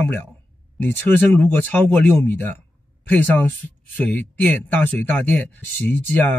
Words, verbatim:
上不了。你车身如果超过六米的，配上水电、大水大电、洗衣机啊、